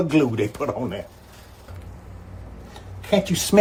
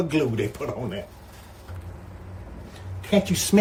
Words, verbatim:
glued it, put on there. Can't you smell